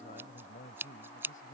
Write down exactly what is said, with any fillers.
Mine, mine too. I guess